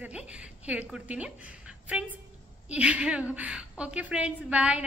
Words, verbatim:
ಹೇಳ್ಕೊಡ್ತೀನಿ friends. Okay friends, ಬಾಯ್.